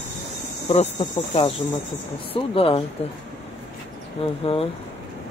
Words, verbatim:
Просто покажем эту посуду. Это... Ага.